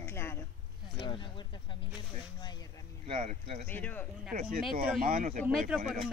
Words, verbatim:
Claro. Hacer claro. una huerta familiar, pero no hay herramientas. Claro, claro. Pero, una, pero un, si metro, un, un metro por un